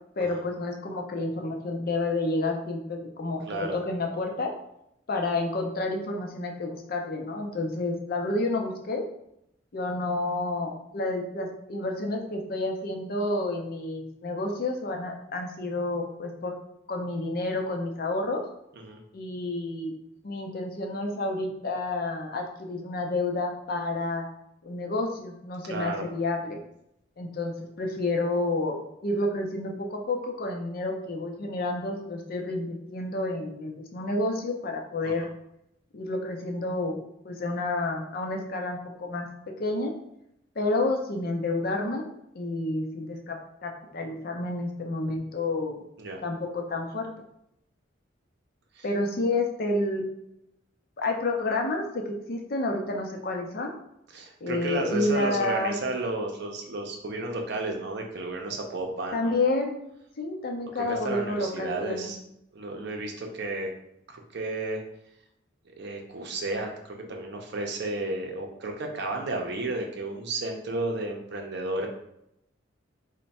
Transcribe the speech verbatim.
pero pues no es como que la información debe de llegar siempre así como que Claro. toquen la puerta para encontrar información hay que buscarle, ¿no? Entonces, la verdad yo no busqué, yo no, la- las inversiones que estoy haciendo en mis negocios van a- han sido pues por, con mi dinero, con mis ahorros Ujú. y mi intención no es ahorita adquirir una deuda para un negocio, no se me hace Claro. viable. Entonces prefiero irlo creciendo poco a poco con el dinero que voy generando, lo estoy reinvirtiendo en el mismo negocio para poder Ujú. irlo creciendo pues a una, a una escala un poco más pequeña, pero sin endeudarme y sin descapitalizarme en este momento Ya. tampoco tan fuerte. Pero sí, este, el- hay programas, sé que existen, ahorita no sé cuáles son, Creo que eh, las, y esas las las organizan los, los, los gobiernos locales, ¿no? De que el gobierno de Zapopan o, también, sí, también o creo que cada hasta gobierno local tiene. universidades. Lo, lo he visto que creo que eh, CUSEA creo que también ofrece, o creo que acaban de abrir, de que un centro de emprendedores